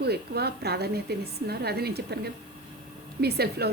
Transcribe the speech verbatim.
ఎక్కువ ప్రాధాన్యతనిస్తున్నారు. అది నేను చెప్పాను కదా, మీ సెల్ఫ్ లవ్